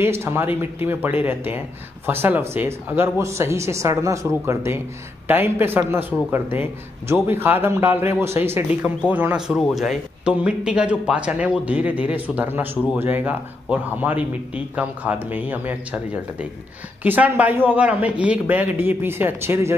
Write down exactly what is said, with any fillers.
Waste हमारी मिट्टी में पड़े रहते हैं, फसल अवशेष, अगर वो सही से सड़ना शुरू कर दें, टाइम पे सड़ना शुरू कर दें, जो भी खाद हम डाल रहे हैं वो सही से डिकम्पोज होना शुरू हो जाए, तो मिट्टी का जो पाचन है वो धीरे धीरे सुधरना शुरू हो जाएगा और हमारी मिट्टी कम खाद में ही हमें अच्छा रिजल्ट देगी। किसान भाइयों, अगर हमें एक बैग डी ए पी से अच्छे रिजल्ट